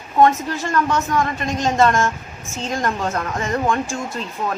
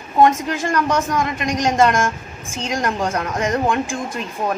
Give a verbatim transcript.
കോൺസിക്യൂഷൻ numbers എന്ന് പറഞ്ഞിട്ടുണ്ടെങ്കിൽ എന്താണ്? സീരിയൽ നമ്പേഴ്സ് ആണ്. അതായത് വൺ ടു ത്രീ ഫോർ